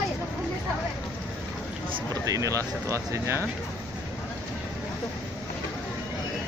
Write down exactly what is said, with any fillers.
Seperti inilah situasinya.